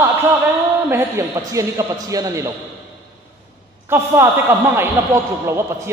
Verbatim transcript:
Akla mehet yang pathian ni ka pathian ani lo. Ka fa te ka mangai na po truk lo wa pathian